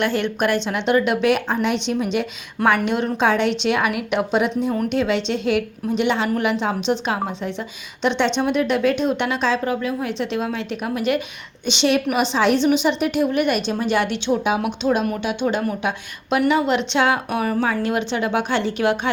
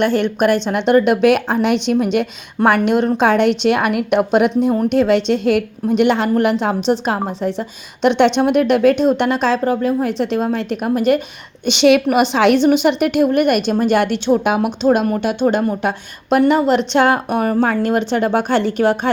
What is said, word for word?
Help करायचं ना तर डबे आणायची म्हणजे मांडणीवरून काढायचे आणि ट परत नेऊन ठेवायचे, हे म्हणजे लहान मुलांचं आमचंच काम असायचं. तर त्याच्यामध्ये डबे ठेवताना काय प्रॉब्लेम व्हायचा तेव्हा माहिती का, म्हणजे शेप साईजनुसार ते ठेवले जायचे, म्हणजे आधी छोटा मग थोडा मोठा थोडा मोठा, पण ना वरच्या मांडणीवरचा डबा खाली किंवा खाली